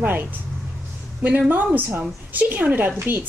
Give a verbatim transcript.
Right. When their mom was home, she counted out the beats